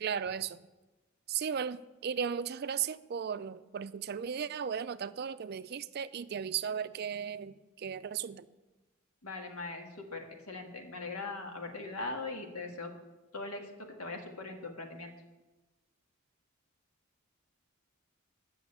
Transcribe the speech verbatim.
Claro, eso. Sí, bueno, Iriam, muchas gracias por, por escuchar mi idea. Voy a anotar todo lo que me dijiste y te aviso a ver qué, qué resulta. Vale, Mae, súper, excelente. Me alegra haberte ayudado y te deseo todo el éxito, que te vaya súper en tu emprendimiento.